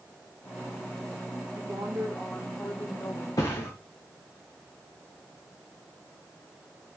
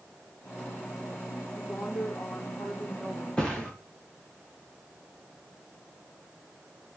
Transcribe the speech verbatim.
Wander on hardly knowing.